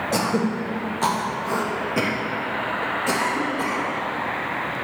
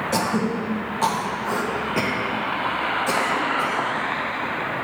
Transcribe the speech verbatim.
(no speech)